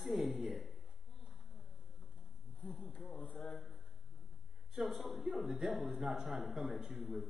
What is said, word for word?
sin yet. Come on, sir. So, so, you know, the devil is not trying to come at you with